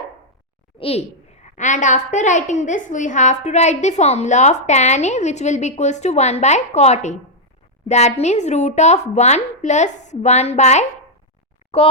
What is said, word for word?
E. And after writing this, we have to write the formula of tan A, which will be equals to one by cot A. That means root of one plus one by